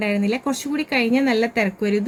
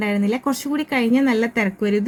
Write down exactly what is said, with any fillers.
ഉണ്ടായിരുന്നില്ല. കുറച്ചുകൂടി കഴിഞ്ഞാൽ നല്ല തിരക്ക് വരും.